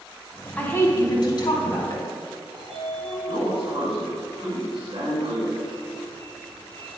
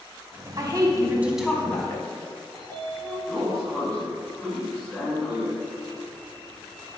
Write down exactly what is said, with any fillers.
I hate even to talk about it. Roll started. Please stand clear.